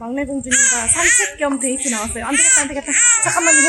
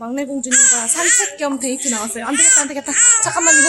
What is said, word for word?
막내 공주님과 산책 겸 데이트 나왔어요. 안 되겠다, 안 되겠다. 잠깐만요.